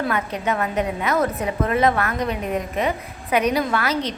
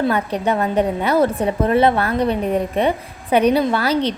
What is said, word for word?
Market தான் வந்திருந்தேன். ஒரு சில பொருள்லாம் வாங்க வேண்டியது இருக்குது. சரின்னு வாங்கிட்டு